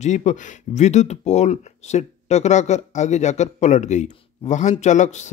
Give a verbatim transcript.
Jeep विद्युत पोल से टकराकर आगे जाकर पलट गई। वाहन चालक